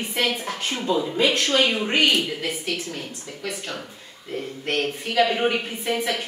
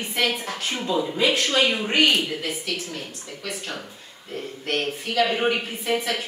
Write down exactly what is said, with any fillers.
Present a cuboid. Make sure you read the statement, the question. The, the figure below represents a